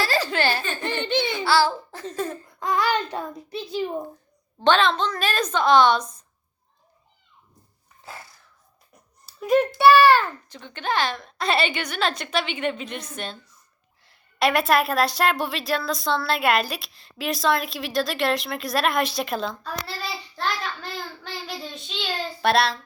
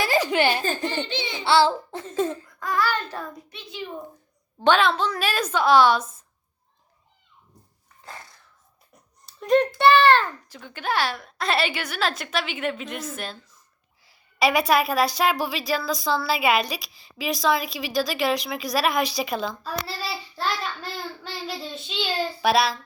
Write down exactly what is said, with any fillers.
Denir mi? Al. Ağırdan bitiyor. Baran bunun neresi az? Lütfen. Çukur krem. Gözün açık tabii ki de bilirsin. Evet arkadaşlar, bu videonun da sonuna geldik. Bir sonraki videoda görüşmek üzere. Hoşça kalın. Abone ve like atmayı unutmayın ve görüşürüz. Baran.